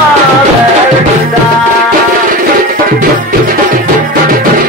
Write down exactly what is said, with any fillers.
(no speech)